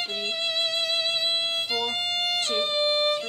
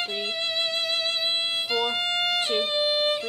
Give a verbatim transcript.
three, four, two,